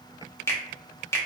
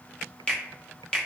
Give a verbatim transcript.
(no speech)